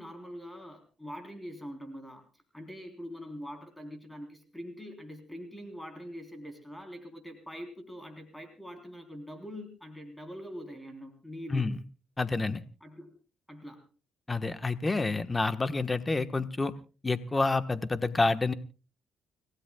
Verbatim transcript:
నార్మల్‌గా వాటరింగ్ చేస్తా ఉంటాం గదా! అంటే ఇప్పుడు మనం వాటర్ తగ్గించడానికి స్ప్రింకిల్ అంటే స్ప్రింక్లింగ్ వాటరింగ్ చేస్తే బెస్టరా? లేకపోతే పైప్‌తో అంటే పైప్ వాడితే మనకు డబుల్ అంటే డబుల్‌గా పోతాయి అన్నం నీరు. హ్మ్. అదేనండి. అట్లా అట్లా. అదే. అయితే నార్మల్‌గా ఏంటంటే కొంచెం ఎక్కువ పెద్ద పెద్ద గార్డెన్